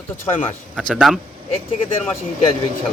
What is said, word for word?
তো ছয় মাস। আচ্ছা, দাম এক থেকে দেড় মাসে হিটে আসবে ইনশাআল্লাহ।